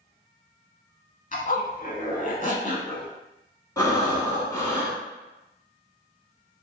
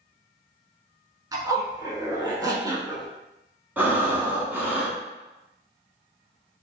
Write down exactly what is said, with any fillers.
(no speech)